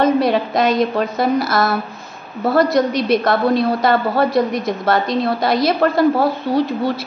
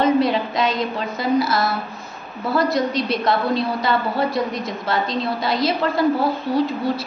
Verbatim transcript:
में रखता है ये पर्सन, बहुत जल्दी बेकाबू नहीं होता, बहुत जल्दी जज्बाती नहीं होता। ये पर्सन बहुत सूझबूझ